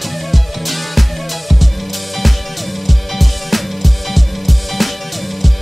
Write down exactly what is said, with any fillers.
(no speech)